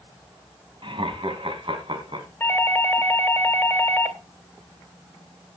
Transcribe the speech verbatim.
(no speech)